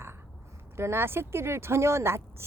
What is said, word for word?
그러나 새끼를 전혀 낳지